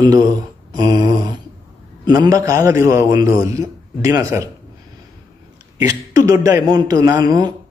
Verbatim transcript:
ಒಂದು ನಂಬಕ್ಕಾಗದಿರುವ ಒಂದು ದಿನ ಸರ್. ಎಷ್ಟು ದೊಡ್ಡ ಅಮೌಂಟು ನಾನು